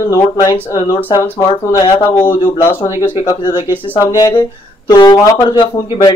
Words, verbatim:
Note nine note seven smartphone आया था, वो जो ब्लास्ट होने के उसके काफी ज्यादा केसेस सामने आए थे। तो वहां पर जो है फोन की बैटरी